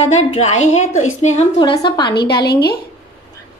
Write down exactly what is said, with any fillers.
ज़्यादा ड्राई है तो इसमें हम थोड़ा सा पानी डालेंगे।